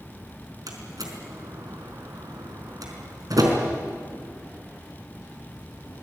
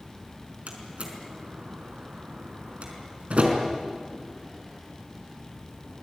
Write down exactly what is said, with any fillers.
(no speech)